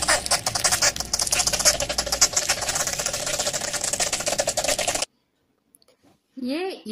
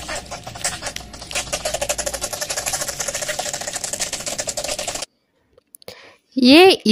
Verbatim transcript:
ये